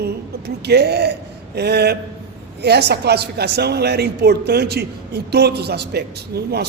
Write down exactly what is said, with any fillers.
Porque é, essa classificação ela era importante em todos os aspectos. No